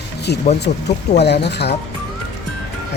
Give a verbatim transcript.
ขีดบนสุดทุกตัวแล้วนะครับ